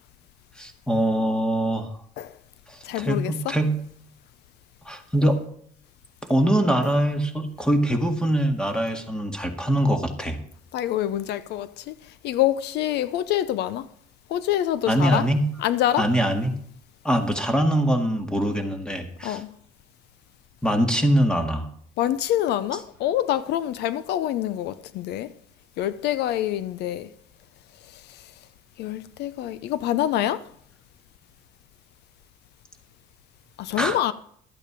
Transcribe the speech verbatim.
어, 잘 태국, 모르겠어? 태, 근데 어느 나라에서, 거의 대부분의 나라에서는 잘 파는 것 같아. 나 이거 왜 뭔지 알 것 같지? 이거 혹시 호주에도 많아? 호주에서도 아니, 자라? 아니? 안 자라? 아니, 아니. 아, 뭐 잘하는 건 모르겠는데, 어. 많지는 않아. 많지는 않아? 어? 나 그러면 잘못 가고 있는 것 같은데. 열대과일인데, 열대과일. 이거 바나나야? 아, 설마.